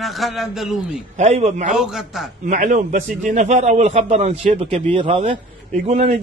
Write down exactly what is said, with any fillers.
خالد اندلومي. ايوه معلوم معلوم، بس يجي نفر اول خبر عن شيء كبير هذا يقول انا